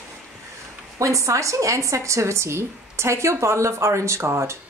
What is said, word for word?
When sighting ants activity, take your bottle of Orange Guard.